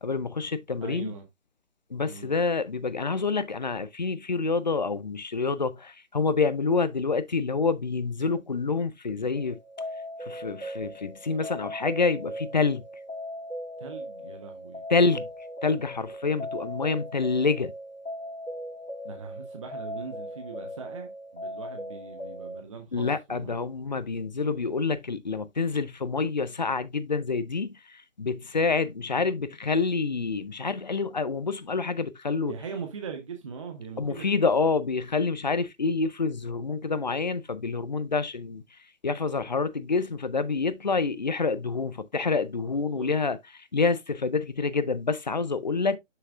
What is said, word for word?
قبل ما اخش التمرين. ايوه. بس مم. ده بيبقى انا عاوز اقول لك، انا في في رياضه او مش رياضه، هما بيعملوها دلوقتي، اللي هو بينزلوا كلهم في زي في في في, في بسين مثلا او حاجه، يبقى في تلج. تلج يا لهوي. تلج تلج حرفيا، بتبقى الميه متلجه. ده انا حمام السباحه اللي بننزل فيه بيبقى ساقع، الواحد بي- بيبقى بردان خالص لا ده والله. هما بينزلوا، بيقول لك لما بتنزل في ميه ساقعه جدا زي دي، بتساعد، مش عارف بتخلي، مش عارف قالوا، وبصوا قالوا حاجه بتخلوا هي حاجه مفيده للجسم، اه هي مفيده مفيده. للجسم. اه بيخلي مش عارف ايه، يفرز هرمون كده معين، فبالهرمون ده عشان يحافظ على حراره الجسم، فده بيطلع ي- يحرق دهون، فبتحرق دهون، وليها ليها استفادات كتيره جدا. بس عاوز اقول لك